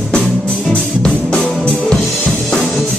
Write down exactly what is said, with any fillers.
(no speech)